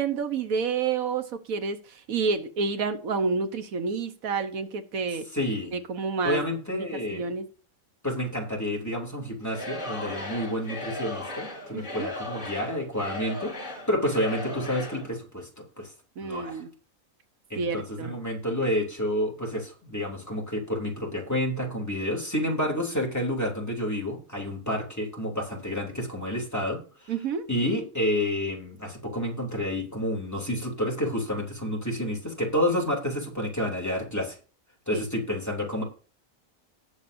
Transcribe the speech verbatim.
viendo videos o quieres ir, e ir a, a un nutricionista, alguien que te dé Sí, como más obviamente, indicaciones? pues me encantaría ir, digamos, a un gimnasio donde haya un muy buen nutricionista que me pueda Ujú. como guiar adecuadamente, pero pues obviamente tú sabes que el presupuesto, pues no da. Mm, Entonces de cierto. momento lo he hecho, pues eso, digamos como que por mi propia cuenta, con videos. Sin embargo, cerca del lugar donde yo vivo hay un parque como bastante grande que es como del estado. Ujú. Y eh, hace poco me encontré ahí como unos instructores que justamente son nutricionistas que todos los martes se supone que van allá a dar clase. Entonces estoy pensando como